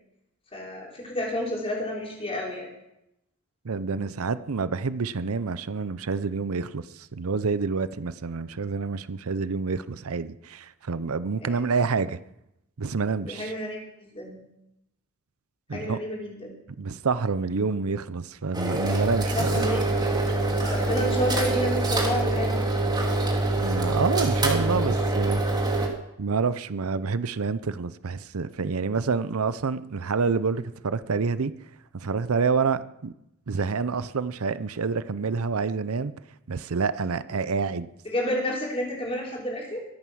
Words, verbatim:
ففكرة الأفلام والمسلسلات أنا ماليش فيها قوي يعني. لا، ده انا ساعات ما بحبش انام عشان انا مش عايز اليوم يخلص، اللي هو زي دلوقتي مثلا انا مش عايز انام عشان مش عايز اليوم يخلص عادي. فممكن اعمل اي حاجة بس ما دي حاجة انامش. غريبة جدا. اللي حاجة هو غريبة جدا. مستحرم اليوم يخلص فما ما بنامش بصراحة. ربنا إن شاء الله يهدينا إن شاء الله على بالي. اه ان شاء الله. بس ما اعرفش، ما بحبش الايام تخلص. بحس ف- يعني مثلا انا اصلا الحلقة اللي بقولك اتفرجت عليها دي، اتفرجت عليها وانا زهقان اصلا، مش عا... مش قادر اكملها وعايز انام. بس لا، انا قاعد. بس جاب نفسك إن أنت كمان لحد الآخر.